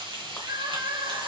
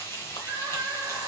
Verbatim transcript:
(no speech)